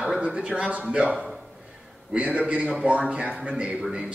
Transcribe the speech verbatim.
lived at your house? No. We ended up getting a barn cat from a neighbor named